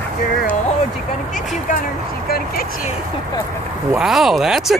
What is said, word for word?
Girl, oh, she's gonna get you, Gunner. She's gonna get you. Wow, that's a